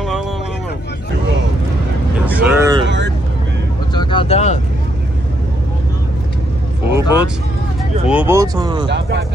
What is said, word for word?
Hold on, hold on, hold on. Yes, sir. What y'all got down? Full boats? Full boats, huh?